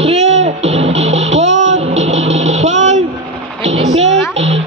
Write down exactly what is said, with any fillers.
three, four, five, six,